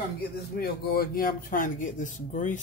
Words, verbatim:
I'm trying to get this meal going here. I'm trying to get this grease